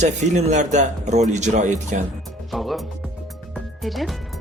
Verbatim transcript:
filmlarda rol ijro etgan. Sog'liq. Erim?